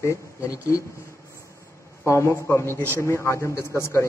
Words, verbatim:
पे यानी कि फॉर्म ऑफ कम्युनिकेशन में आज हम डिस्कस करेंगे।